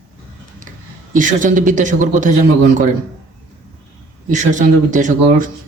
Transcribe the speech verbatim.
ঈশ্বরচন্দ্র বিদ্যাসাগর কোথায় জন্মগ্রহণ করেন? ঈশ্বরচন্দ্র বিদ্যাসাগর